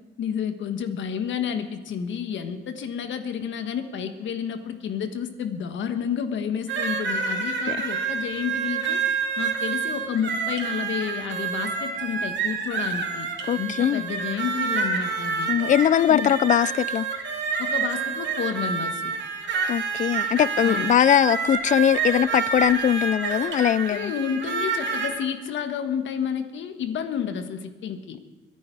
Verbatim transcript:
నిజమే. కొంచెం భయంగానే అనిపిచ్చింది. ఎంత చిన్నగా తిరిగినా గాని పైకి వెళ్ళినప్పుడు కింద చూస్తే దారుణంగా భయమేస్తూ ఉంటుంది. అదీ కాక ఒక్క జెయింట్ వీల్‌కే నాకు తెలిసి ఒక ముప్పై, నలభై అవి బాస్కెట్స్ ఉంటాయి కూర్చోడానికి. అంత ఓకే. పెద్ద జెయింట్ వీల్ అనమాట అది. హ్మ్. ఎంతమంది పడతారు ఒక బాస్కెట్‌లో? ఒక బాస్కెట్‌లో నాలుగు మెంబర్స్. ఓకే. అంటే హ్మ్, ఆ! బాగా కూర్చొని ఏదైనా పట్టుకోవడానికి ఉంటుందేమో గదా! అలా ఏం లేదా? హ్మ్. ఉంటుంది. చక్కగా సీట్స్ లాగా ఉంటాయి మనకి. ఇబ్బందుండదసలు సిట్టింగ్‌కి.